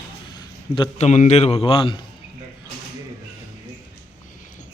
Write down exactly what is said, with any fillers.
दत्त मंदिर भगवान